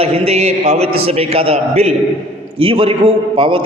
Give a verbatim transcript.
ಹಿಂದೆಯೇ ಪಾವತಿಸಬೇಕಾದ ಬಿಲ್ ಈವರೆಗೂ ಪಾವತಿ